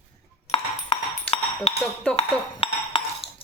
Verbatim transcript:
Tok, tok, tok, tok.